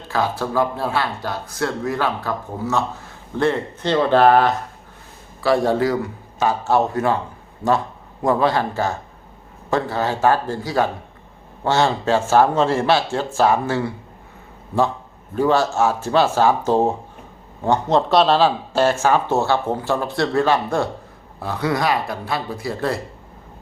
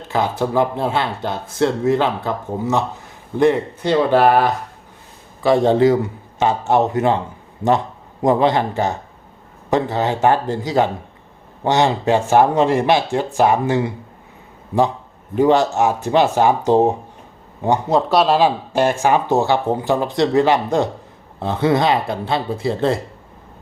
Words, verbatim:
ขาดสำหรับแนวทางจากเส้นวีรัมครับผมเนาะเลขเทวดาก็อย่าลืมตัดเอาพี่น้องเนาะงวดว่าหันกะเพิ่นขายตัดเด่นที่กันว่าหันแปดสามงวดนี้มาเจ็ดสามหนึ่งเนาะหรือว่าอาจจะมาสามตัวเนาะงวดก้อนนั้นแตกสามตัวครับผมสำหรับเส้นวีรัมเด้ออ่าคือห้ากันทั้งประเทศเลย